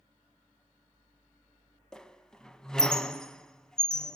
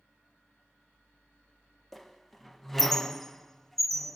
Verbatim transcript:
(no speech)